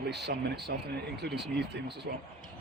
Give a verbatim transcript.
At least some minutes this afternoon, including some youth teams as well.